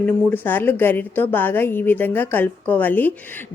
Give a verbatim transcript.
రెండు మూడు సార్లు గరిటతో బాగా ఈ విధంగా కలుపుకోవాలి.